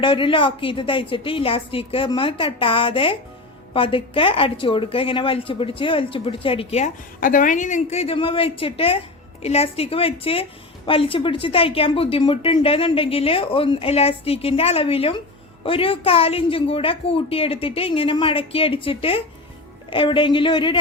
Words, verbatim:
ഒരു ലോക്ക് ചെയ്ത് തയ്ച്ചിട്ട് ഇലാസ്റ്റിക് തട്ടാതെ പതുക്കെ അടിച്ചു കൊടുക്കുക. ഇങ്ങനെ വലിച്ചു പിടിച്ച് വലിച്ചു പിടിച്ച് അടിക്കുക. അഥവാ ഇനി നിങ്ങൾക്ക് ഇതുമ്മ വെച്ചിട്ട് ഇലാസ്റ്റിക് വെച്ച് വലിച്ചു പിടിച്ച് തയ്ക്കാൻ ബുദ്ധിമുട്ടുണ്ടെന്നുണ്ടെങ്കിൽ ഇലാസ്റ്റിക്കിൻ്റെ അളവിലും ഒരു കാലിഞ്ചും കൂടെ കൂട്ടിയെടുത്തിട്ട് ഇങ്ങനെ മടക്കി അടിച്ചിട്ട് എവിടെയെങ്കിലും ഒരു